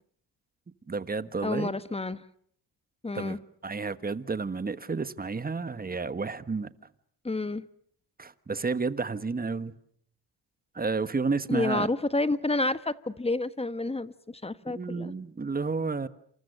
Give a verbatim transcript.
ده بجد اول والله. مرة اسمع عنها. طب امم. اسمعيها بجد لما نقفل، اسمعيها، هي وهم. امم. بس هي بجد حزينة أوي. آه وفي أغنية هي اسمها معروفة؟ طيب ممكن انا عارفة الكوبليه مثلا منها بس مش عارفاها كلها. اللي هو